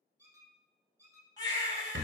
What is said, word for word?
(no speech)